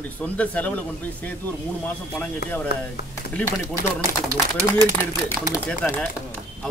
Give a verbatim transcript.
சொந்த செலவில் கொண்டு போய் சேர்த்து ஒரு மூணு மாதம் பணம் கட்டி அவரை ரிலீவ் பண்ணி கொண்டு வரணும்னு பெருமுயற்சி எடுத்து கொண்டு போய் சேர்த்தாங்க.